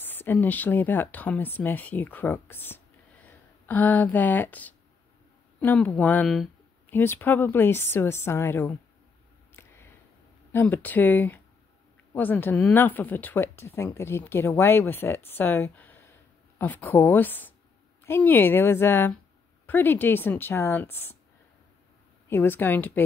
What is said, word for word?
initially about Thomas Matthew Crooks are that, number one, he was probably suicidal. Number two, wasn't enough of a twit to think that he'd get away with it. So, of course, he knew there was a pretty decent chance he was going to be